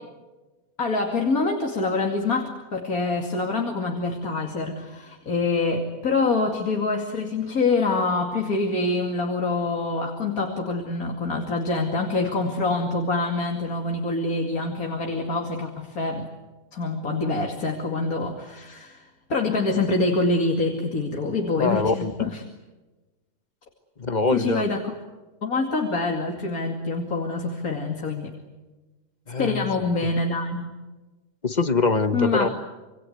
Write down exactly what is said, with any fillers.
Allora, per il momento sto lavorando in smart perché sto lavorando come advertiser, eh, però ti devo essere sincera, preferirei un lavoro a contatto con, con altra gente, anche il confronto banalmente, no, con i colleghi, anche magari le pause caffè sono un po' diverse, ecco, quando... però dipende sempre dai colleghi te- che ti ritrovi poi, Eh, perché voglia, eh, se ci voglia. vai d'accordo, molto bella, altrimenti è un po' una sofferenza, quindi Eh, speriamo sì. bene, dai. Questo sicuramente, Ma però